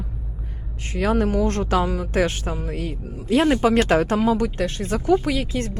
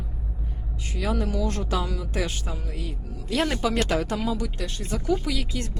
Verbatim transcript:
що я не можу там теж там, і, я не пам'ятаю, там, мабуть, теж і закупи якісь